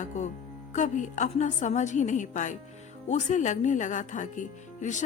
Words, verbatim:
को कभी अपना समझ ही नहीं पाए। उसे लगने लगा था कि ऋषभ